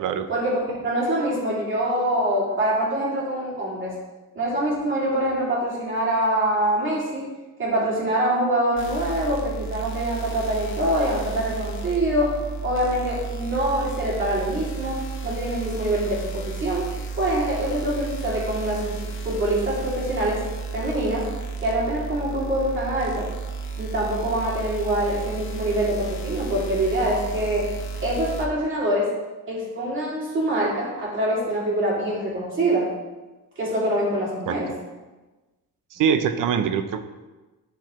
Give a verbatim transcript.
claro. Porque, por ejemplo, no es lo mismo yo, para poner tu ejemplo con hombres, no es lo mismo yo, por ejemplo, patrocinar a Messi que patrocinar a un jugador nuevo que quizás no tenga tanta trayectoria, no está tan reconocido. Obviamente no se le paga lo mismo, no tiene el mismo nivel de exposición. Por ejemplo, eso es lo que sucede con las futbolistas profesionales femeninas, que al no tener como un grupo tan alto, tampoco van a tener igual ese mismo nivel de patrocinio, porque la idea es que esos patrocinadores expongan su marca a través de una figura bien reconocida, que es lo que lo ven con las mujeres. Sí, exactamente, creo que